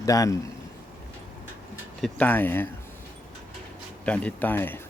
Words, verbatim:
ด้านทิศใต้ฮะด้านทิศใต้